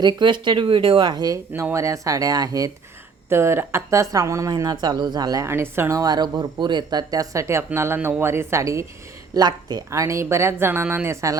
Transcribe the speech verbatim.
Requested video आहे, नऊवाऱ्या साड्या आहेत. तर आत्ता श्रावण महिना चालू झाला आहे आणि सणवार भरपूर येतात, त्यासाठी आपणाला नऊवारी साडी लागते आणि बऱ्याच जणांना नेसायला